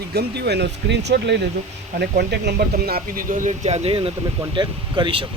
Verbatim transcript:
ગમતી હોય એનો સ્ક્રીનશોટ લઈ લેજો અને કોન્ટેક્ટ નંબર તમને આપી દીધો છે, ત્યાં જઈને તમે કોન્ટેક્ટ કરી શકો.